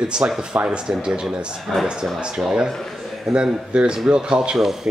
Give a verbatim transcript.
It's like the finest Indigenous artist in Australia. And then there's a real cultural theme.